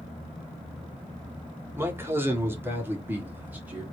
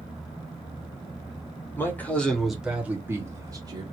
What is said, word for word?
My cousin was badly beaten last year.